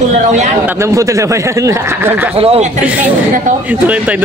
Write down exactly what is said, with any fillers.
Tatlong puto na ba yan? Tatlong puto na ba yan?